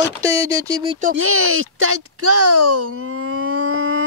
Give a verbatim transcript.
Estoy de chivito. ¡Yeah! ¡Let's go!